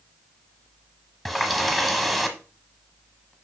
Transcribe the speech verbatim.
(no speech)